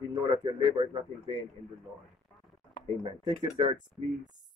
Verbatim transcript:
we know that your labor is not in vain in the Lord. Amen. Take your dirts, please.